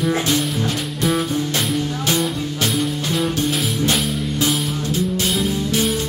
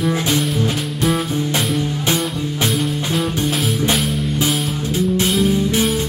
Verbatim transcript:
(no speech)